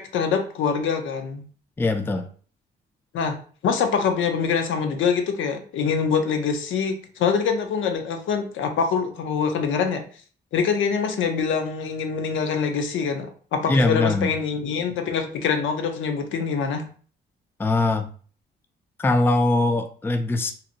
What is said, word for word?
terhadap keluarga kan. Iya betul. Nah, Mas apakah punya pemikiran yang sama juga gitu kayak ingin buat legacy? Soalnya tadi kan aku nggak ada, aku kan apa aku apa gue kedengaran ya? Tadi kan kayaknya Mas nggak bilang ingin meninggalkan legacy kan? Apakah Iya sebenarnya benar. Mas pengen ingin tapi nggak kepikiran dong? Tadi aku nyebutin gimana? Ah, kalau legacy